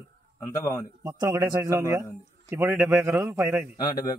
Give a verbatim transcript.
అంతా బాగుంది. మొత్తం ఒకటే సైజులో ఉంది. ఇప్పుడు డెబ్బై ఒక్క రోజులు పైరు ఇది. డెబ్బై